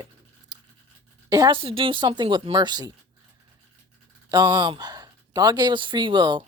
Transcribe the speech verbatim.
it has to do something with mercy. Um, God gave us free will.